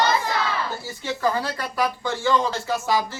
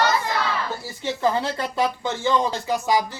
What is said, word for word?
तो इसके कहने का तात्पर्य होगा, इसका शाब्दिक